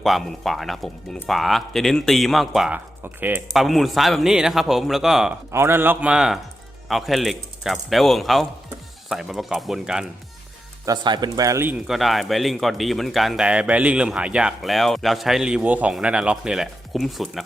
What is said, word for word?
กว่าหมุนขวานะผมหมุนขวาจะเน้นตีมากกว่าโอเคปรับหมุนซ้ายแบบนี้นะครับผมแล้วก็เอานั่นล็อกมาเอาแค่เหล็กกับไดโวของเขาใส่มาประกอบบนกันจะใส่เป็นแบริ่งก็ได้แบริ่งก็ดีเหมือนกันแต่แบริ่งเริ่มหายากแล้วเราใช้รีโวของนั่นล็อกนี่แหละคุ้มสุดนะ